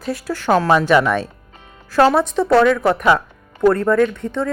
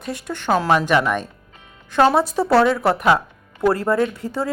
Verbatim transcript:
যথেষ্ট সম্মান জানাই। সমাজ তো পরের কথা, পরিবারের ভিতরে